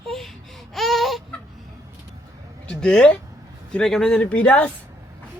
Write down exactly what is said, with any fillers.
Gede? Kira kemen jadi pidas?